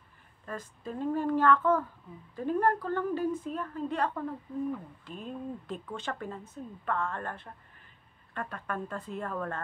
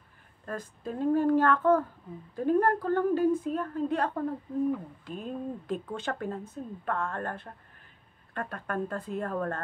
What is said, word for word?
Tapos tiningnan niya ako. Tiningnan ko lang din siya. Hindi ako nag... Hindi, hindi ko siya pinansin. Bahala siya. Katakanta siya. Wala